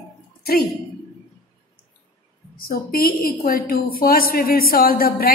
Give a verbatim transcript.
three. So P equal to, first we will solve the bracket.